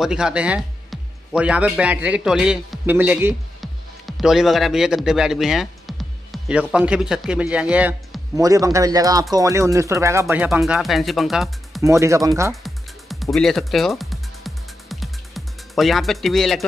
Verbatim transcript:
वो दिखाते हैं। और यहाँ पे बैठने की ट्रॉली भी मिलेगी, ट्रॉली वगैरह भी है, गद्दे बेड भी हैं। ये देखो पंखे भी छत के मिल जाएंगे। मोदी पंखा मिल जाएगा आपको ओनली उन्नीस सौ रुपये का, बढ़िया पंखा, फैंसी पंखा, मोदी का पंखा, वो भी ले सकते हो। और यहाँ पे टीवी इलेक्ट्रॉनिक